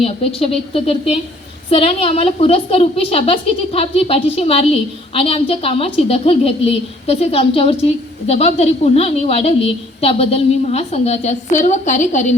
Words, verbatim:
मी अपेक्षा व्यक्त करते. सरांनी आम्हाला पुरस्कार रूपी शाबासकीची थाप जी पाठीशी मारली आणि आमच्या कामाची दखल घेतली, तसेच आमच्यावरची जबाबदारी पुन्हा आणि वाढवली, त्याबद्दल मी महासंघाच्या सर्व कार्यकारी